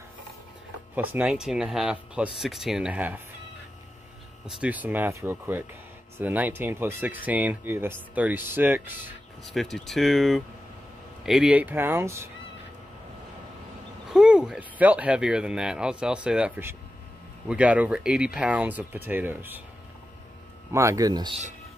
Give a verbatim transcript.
plus nineteen and a half plus sixteen and a half. Let's do some math real quick. So the nineteen plus sixteen, that's thirty-six, plus fifty-two, eighty-eight pounds. Whew, it felt heavier than that. I'll, I'll say that for sure. We got over eighty pounds of potatoes. My goodness.